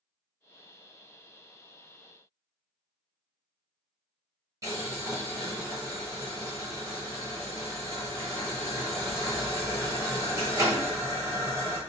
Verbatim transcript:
(no speech)